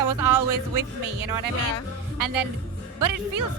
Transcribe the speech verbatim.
was always with me, you know what I mean? Yeah. And then, but it feels